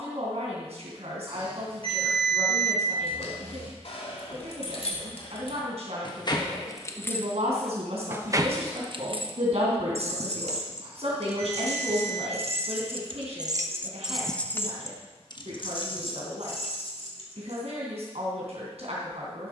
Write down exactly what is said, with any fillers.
While riding in streetcars, I felt a jerk rubbing against my ankle and hit. With the projection, I did not reach down to the table, because the law says we must not be disrespectful to the dumb brutes of the field. Something which any fool can like, but it takes patience, like a hen, to have it. Streetcars move double lights, because they are used all winter to aquaculture.